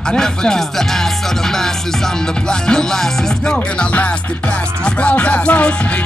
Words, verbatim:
I never kissed the ass of the masses. I'm the black molasses, thinking I lasted past these rap bastards.